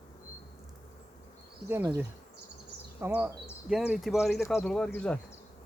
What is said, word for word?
gidemedi. Ama genel itibariyle kadrolar güzel.